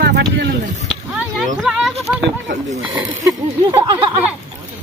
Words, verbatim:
party